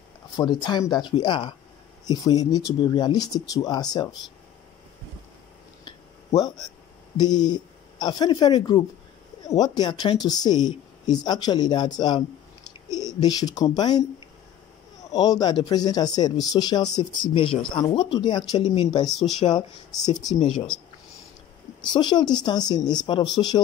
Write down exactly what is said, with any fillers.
for the time that we are, if we need to be realistic to ourselves. Well, the Afenifere group, what they are trying to say is actually that um, they should combine all that the president has said with social safety measures. And what do they actually mean by social safety measures? Social distancing is part of social